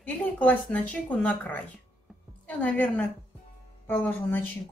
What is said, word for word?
Или класть начинку на край. Я, наверное, положу начинку